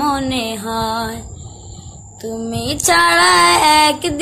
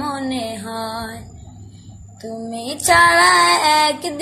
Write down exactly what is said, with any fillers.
মনে হয় তুমি ছাড়া এক